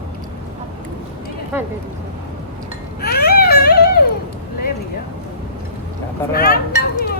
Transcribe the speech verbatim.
हाँ दे दीजिए। ले भैया क्या कर रहे हो आप?